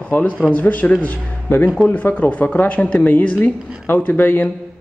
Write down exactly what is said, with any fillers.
خالص ترانسفيرس ريدج ما بين كل فقره وفقره عشان تميز لي او تبين